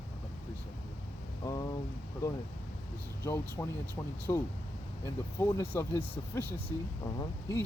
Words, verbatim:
Um, go ahead. This is Job twenty and twenty-two. In the fullness of his sufficiency, uh-huh. he